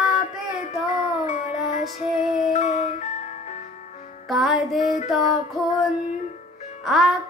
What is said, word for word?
পাপে তর আসে, কাঁদে তখন